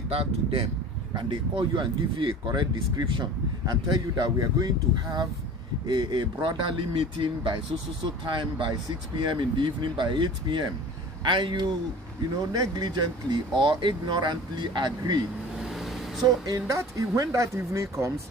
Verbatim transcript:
that to them, and they call you and give you a correct description and tell you that we are going to have a, a brotherly meeting by so so so time, by six p m in the evening, by eight p m and you you know negligently or ignorantly agree. So in that when that evening comes,